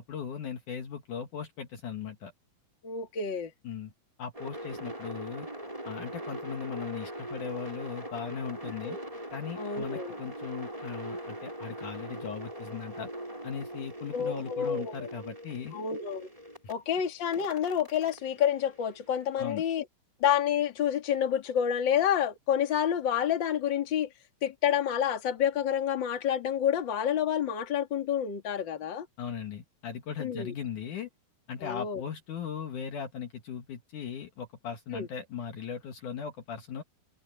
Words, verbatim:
అప్పుడు నేను ఫేస్‌బుక్‌లో పోస్ట్ పెట్టేసాననమాట. ఓకే. హ్మ్. ఆ పోస్ట్ చేసినప్పుడు ఆహ్, అంటే కొంతమంది మనల్ని ఇష్టపడేవాళ్ళు బానే ఉంటుంది. కానీ మనకి అవునవును. కొంచెం ఆహ్, అంటే ఆడికి ఆల్రెడీ జాబ్ వచ్చేసిందంట అనేసి కుళ్ళుకునే వాళ్ళు కూడా ఓహ్! ఉంటారు కాబట్టి అవునవును. ఒకే విషయాన్ని అందరూ ఒకేలా స్వీకరించకపోవచ్చు. అవును. కొంతమంది దాన్ని చూసి చిన్నబుచ్చుకోవడం, లేదా కొన్నిసార్లు వాళ్ళే దాని గురించి తిట్టడం, అలా అసభ్యకరంగా మాట్లాడడం గూడా వాళ్ళలో వాళ్ళు మాట్లాడుకుంటూ ఉంటారు గదా! అవునండి. అది కూడా హ్మ్. జరిగింది. అంటే ఆ ఓహ్! పోస్టు వేరే అతనికి చూపిచ్చి ఒక పర్సన్ హ్మ్. అంటే మా రిలేటివ్స్‌లోనే ఒక పర్సను